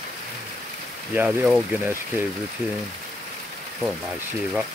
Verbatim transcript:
Yeah, the old Ganesh cave routine. Oh my Shiva.